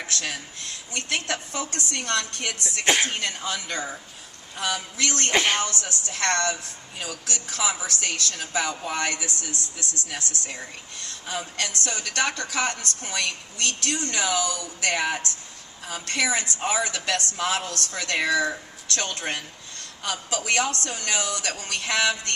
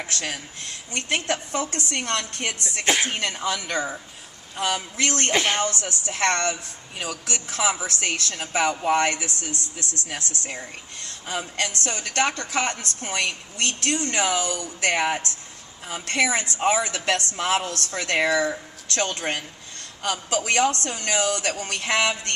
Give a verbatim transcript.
direction. And we think that focusing on kids sixteen and under um, really allows us to have, you know, a good conversation about why this is this is necessary. Um, and so, to Doctor Cotton's point, we do know that um, parents are the best models for their children, um, but we also know that when we have these